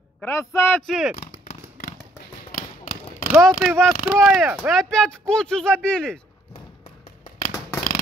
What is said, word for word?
Красавчик! Желтый, вас трое! Вы опять в кучу забились!